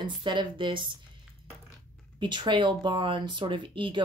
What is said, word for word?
instead of this betrayal bond sort of ego